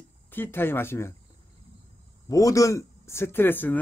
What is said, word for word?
티타임 하시면 모든 스트레스는